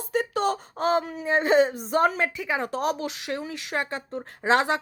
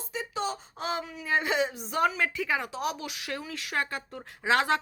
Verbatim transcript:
তো জন্মের ঠিকানা তো অবশ্যই উনিশশো একাত্তর রাজা